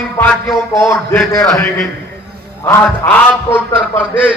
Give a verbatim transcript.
पार्टियों को देते रहेंगे। आज आपको उत्तर प्रदेश